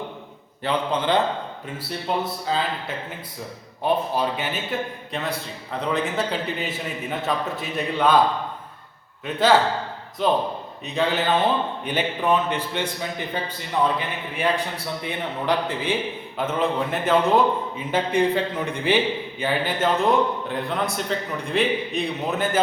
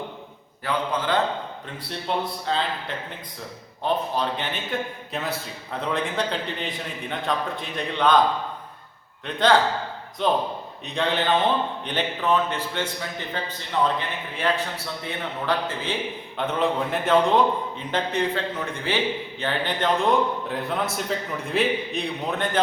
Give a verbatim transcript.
ಯಾವಪ್ಪ ಅಂದ್ರೆ principles and techniques of organic chemistry. ಅದರೊಳಗಿಂದ continuation ಐತಿ, ನಾ ಚಾಪ್ಟರ್ ಚೇಂಜ್ ಆಗಿಲ್ಲ, ಹೇಳ್ತಾ. ಸೊ ಈಗಾಗಲೇ ನಾವು ಎಲೆಕ್ಟ್ರಾನ್ ಡಿಸ್ಪ್ಲೇಸ್ಮೆಂಟ್ ಇಫೆಕ್ಟ್ಸ್ ಇನ್ ಆರ್ಗ್ಯಾನಿಕ್ ರಿಯಾಕ್ಷನ್ಸ್ ಅಂತ ಏನು ನೋಡಾಕ್ತೀವಿ, ಅದರೊಳಗೆ ಒಂದನೇದು ಯಾವುದು ಇಂಡಕ್ಟಿವ್ ಇಫೆಕ್ಟ್ ನೋಡಿದ್ವಿ, ಎರಡನೇದು ಯಾವುದು ರೆಸೊನೆನ್ಸ್ ಇಫೆಕ್ಟ್ ನೋಡಿದ್ವಿ, ಈಗ ಮೂರನೇದು